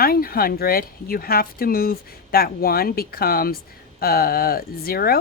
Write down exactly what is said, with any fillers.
nine hundred, you have to move that one becomes uh, zero.